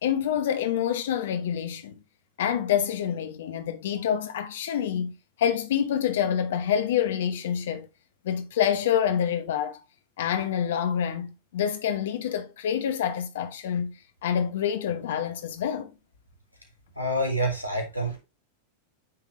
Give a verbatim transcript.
improves the emotional regulation and decision making. And the detox actually helps people to develop a healthier relationship with pleasure and the reward. And in the long run, this can lead to the greater satisfaction and a greater balance as well. Uh, yes, I com-